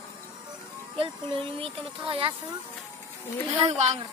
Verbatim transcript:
Helpful ni Mita matahaya sa. Hindi lang wang